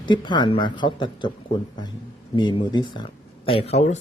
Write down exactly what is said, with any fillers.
ที่ผ่านมาเขาตัดจบควรไปมีมือที่สามแต่เขา